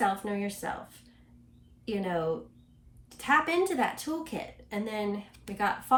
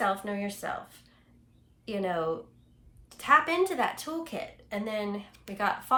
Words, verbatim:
self, know yourself. You know, tap into that toolkit. And then we got